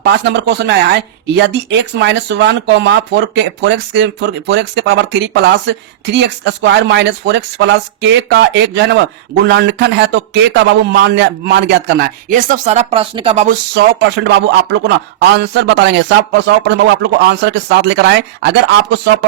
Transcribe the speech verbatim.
पांच number question में आया है, यदि x minus one comma four के फोर एक्स के फोर एक्स के power three plus three x square minus four x plus के का एक जो है ना गुणनखंड है तो के का बाबू मान मान ज्ञात करना है। ये सब सारा प्रश्न का बाबू सौ परसेंट बाबू आप लोग को ना आंसर बता देंगे, सब सौ परसेंट बाबू आप लोग को आंसर के साथ लेकर आए। अगर आपको सौ